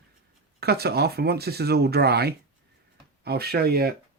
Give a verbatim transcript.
cut it off, and once this is all dry, I'll show you